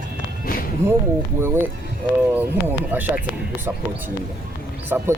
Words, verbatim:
nk'ubu wewe nk'umuntu ashatse kugusappotinga support